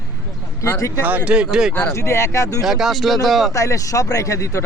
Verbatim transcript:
কি ঠিক ঠিক ঠিক। আর যদি একা দুইজন একা আসলে তো তাইলে সব রেখে দিত।